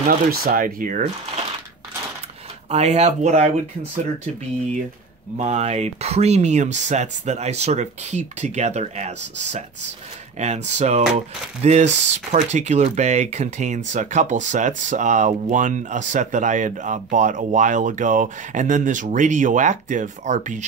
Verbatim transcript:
Another side here, I have what I would consider to be my premium sets that I sort of keep together as sets. And so this particular bag contains a couple sets. Uh, one, a set that I had uh, bought a while ago, and then this Radioactive R P G